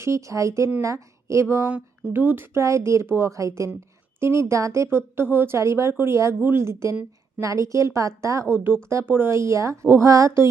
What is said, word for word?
বেশি খাইতেন না এবং দুধ প্রায় দেড় পোয়া খাইতেন। তিনি দাঁতে প্রত্যহ চারিবার করিয়া গুল দিতেন। নারিকেল পাতা ও দোক্তা পোড়াইয়া উহা